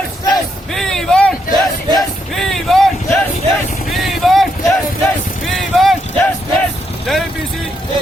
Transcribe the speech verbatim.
justice. We want justice. We want justice. We want justice. We want justice. J P C.